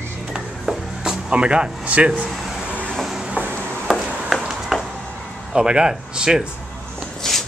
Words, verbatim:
Oh my god, shiz. Oh my god, shiz.